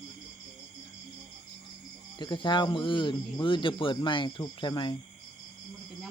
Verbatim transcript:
เดี๋ยวก็เช้ามืออื่นมือจะเปิดใหม่ทุบใช่ไหม